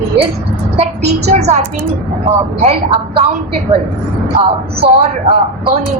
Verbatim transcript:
is that teachers are being uh, held accountable uh, for uh, earning